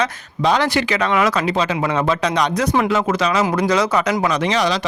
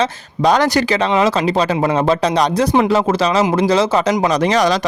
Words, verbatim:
Balance sheet கேட்டாங்கனாலும் கண்டிப்பாக attend பண்ணுங்கள். But அந்த அட்ஜஸ்ட்மெண்ட்லாம் கொடுத்தாங்கன்னா முடிஞ்ச அளவுக்கு அட்டன் பண்ணாதீங்க. அதெல்லாம்